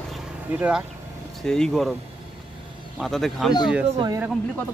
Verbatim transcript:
এটা রাখ, সেই গরম, মাথাতে ঘাম বেরিয়ে যাচ্ছে। এরকম